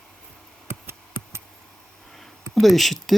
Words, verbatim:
Bu da eşittir